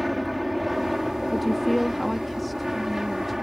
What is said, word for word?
Did you feel how I kissed your nail?